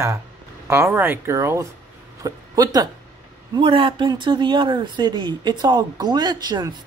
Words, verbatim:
Alright, girls. What, what the? What happened to the other city? It's all glitch and stuff.